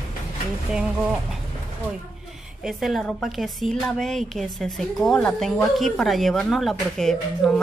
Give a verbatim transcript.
Aquí tengo hoy. Esta es la ropa que sí lavé y que se secó. La tengo aquí para llevárnosla porque nomás